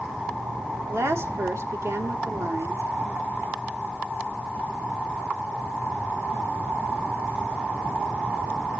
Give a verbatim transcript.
Last verse began with the line,